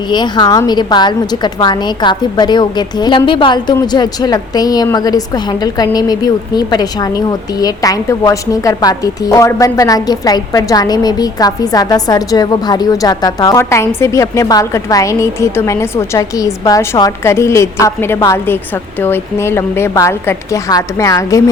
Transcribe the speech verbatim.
ये हाँ, मेरे बाल मुझे कटवाने काफ़ी बड़े हो गए थे। लंबे बाल तो मुझे अच्छे लगते ही हैं, मगर इसको हैंडल करने में भी उतनी परेशानी होती है। टाइम पे वॉश नहीं कर पाती थी और बन बना के फ्लाइट पर जाने में भी काफ़ी ज़्यादा सर जो है वो भारी हो जाता था और टाइम से भी अपने बाल कटवाए नहीं थे, तो मैंने सोचा कि इस बार शॉर्ट कर ही लेती। आप मेरे बाल देख सकते हो, इतने लंबे बाल कट के हाथ में आ गए।